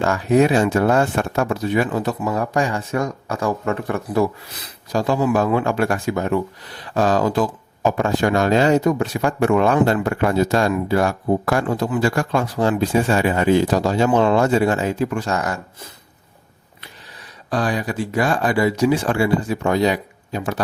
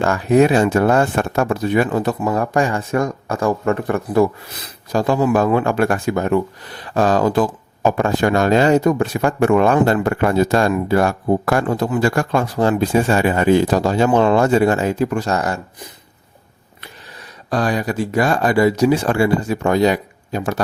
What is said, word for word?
akhir yang jelas serta bertujuan untuk menggapai hasil atau produk tertentu. Contoh membangun aplikasi baru. Uh, untuk operasionalnya itu bersifat berulang dan berkelanjutan, dilakukan untuk menjaga kelangsungan bisnis sehari-hari. Contohnya mengelola jaringan I T perusahaan. Uh, yang ketiga ada jenis organisasi proyek. Yang pertama